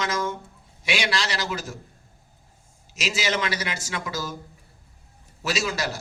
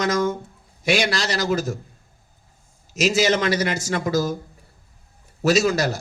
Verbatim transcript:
మనం హే నాది అనకూడదు. ఏం చేయాలి? మన ఇది నడిచినప్పుడు ఒదిగి ఉండాలి.